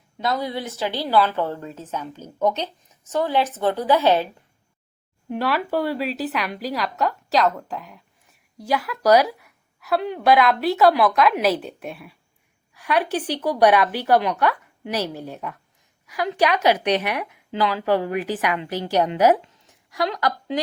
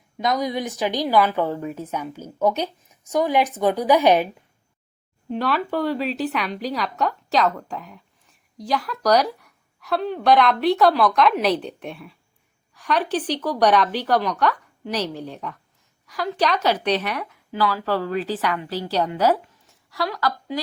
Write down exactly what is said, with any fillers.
Now we will study non-probability sampling. Okay, so let's go to the head. Non-probability sampling आपका क्या होता है? यहाँ पर हम बराबरी का मौका नहीं देते हैं, हर किसी को बराबरी का मौका नहीं मिलेगा। हम क्या करते हैं नॉन प्रोबेबिलिटी सैम्पलिंग के अंदर, हम अपने